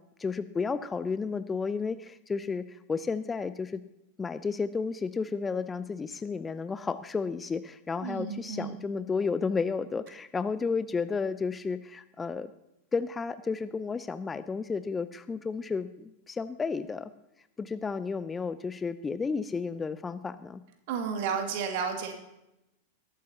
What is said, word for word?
就是不要考虑那么多，因为就是我现在就是买这些东西，就是为了让自己心里面能够好受一些，然后还要去想嗯嗯。这么多有的没有的，然后就会觉得就是呃，跟他就是跟我想买东西的这个初衷是相悖的。不知道你有没有就是别的一些应对的方法呢？嗯，了解了解。